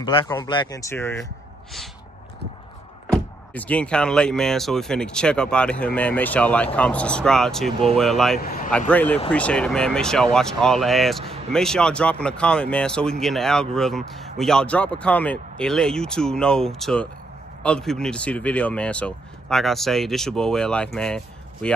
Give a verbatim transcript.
Black on black interior. It's getting kind of late, man, so we finna check up out of here, man. Make sure y'all like, comment, subscribe to your boy Way of Life. I greatly appreciate it, man. Make sure y'all watch all the ads. And make sure y'all dropping a comment, man, so we can get in the algorithm. When y'all drop a comment, it let YouTube know to other people need to see the video, man. So, like I say, this your boy Way of Life, man.